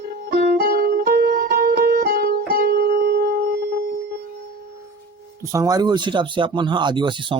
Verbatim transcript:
तो सांगवारी वैशिष्ट्य आपसे अपन हा आदिवासी सॉन्ग